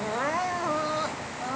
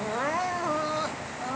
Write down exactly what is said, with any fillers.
(no speech)